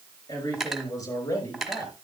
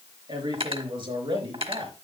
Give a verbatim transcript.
everything was already packed.